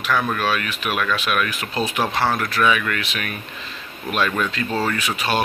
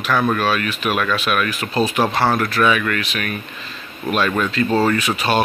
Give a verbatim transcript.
Time ago, I used to, like I said, I used to post up Honda drag racing, like when people used to talk